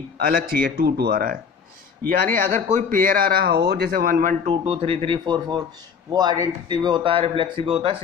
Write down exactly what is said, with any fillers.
अलग चाहिए, to to आ रहा है। यानी अगर कोई पेयर आ रहा हो जैसे one one two to three three four four, वो आइडेंटिटी भी होता है, रिफ्लेक्सिव भी होता है,